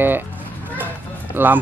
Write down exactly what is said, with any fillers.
lampu